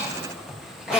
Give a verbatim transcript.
(no speech)